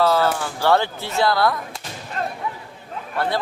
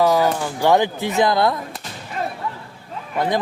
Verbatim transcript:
గాలికి తీసానా